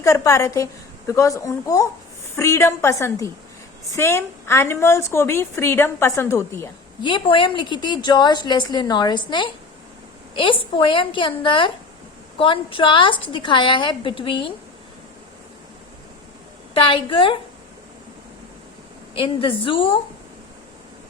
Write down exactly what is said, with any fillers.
कर पा रहे थे बिकॉज उनको फ्रीडम पसंद थी। सेम एनिमल्स को भी फ्रीडम पसंद होती है। ये पोएम लिखी थी जॉर्ज लेस्ली नॉरिस ने। इस पोएम के अंदर कॉन्ट्रास्ट दिखाया है between tiger in the zoo